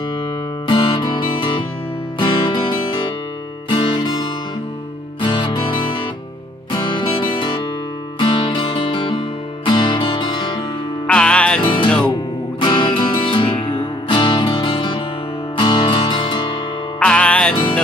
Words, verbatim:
I know these hills. I know